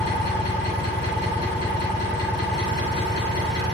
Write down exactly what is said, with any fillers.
(no speech)